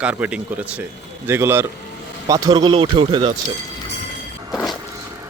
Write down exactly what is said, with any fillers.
Carpeting করেছে, যেগুলোর পাথরগুলো উঠে উঠে যাচ্ছে।